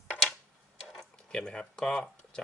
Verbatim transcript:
เห็นไหมครับก็จะ